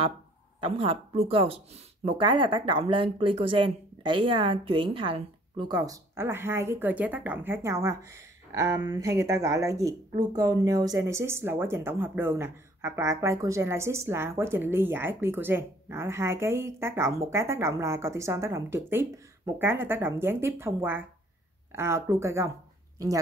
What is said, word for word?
tổng hợp glucose. Một cái là tác động lên glycogen để uh, chuyển thành glucose. Đó là hai cái cơ chế tác động khác nhau ha. Um, hay người ta gọi là gì? Gluconeogenesis là quá trình tổng hợp đường nè, hoặc là glycogenolysis là quá trình ly giải glycogen. Đó là hai cái tác động. Một cái tác động là cortisol tác động trực tiếp, một cái là tác động gián tiếp thông qua uh, glucagon.